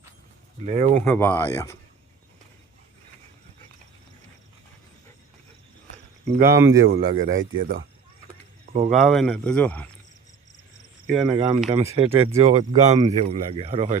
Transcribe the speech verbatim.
เร็วสบายગામ જેવું લાગે રાતે તો કોક આવે ને તો જો એને ગામ તમે સેટે જ જો ગામ જેવું લાગે હરોહર